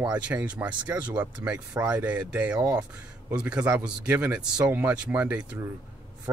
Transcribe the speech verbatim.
Why I changed my schedule up to make Friday a day off was because I was giving it so much Monday through